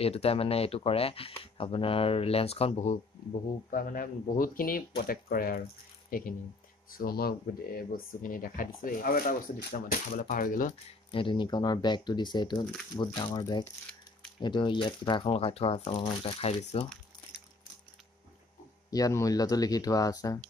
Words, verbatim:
এটোতে মানে এটো কৰে আপোনাৰ লেন্সখন বহু বহু মানে বহুতখিনি প্ৰটেক্ট কৰে আৰু এইখিনি সো মই বস্তুখিনি দেখা দিছো আৰু এটা বস্তু দিছিলা মই দেখাবলৈ পাহৰি গলো এটো নিকনৰ ব্যাগটো দিছে এটো বহুত ডাঙৰ ব্যাগ এটো ইয়াত কিবা এখন লগাই থোৱা আছে মই দেখাই দিছো ইয়াত মূল্যটো লিখি থোৱা আছে